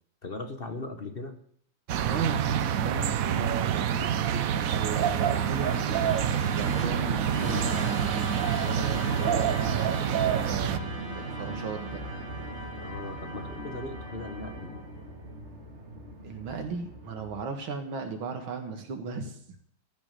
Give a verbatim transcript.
أنت جرّبت تعمله قبل كده؟ إمم. ال العزومة نفسها بيعملوا مثلًا عصير آآ برتقان آآ بالفراشات ده. آه، طب ما تقول لي طريقته كده المقلي ده؟ المقلي؟ ما أنا ما باعرفش أعمل مقلي، باعرف أعمل مسلوق بس.